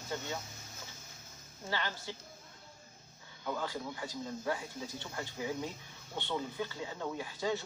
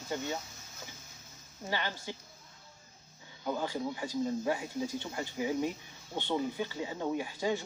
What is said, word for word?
تبيع. نعم سي. أو آخر مبحث من المباحث التي تبحث في علم أصول الفقه، لأنه يحتاج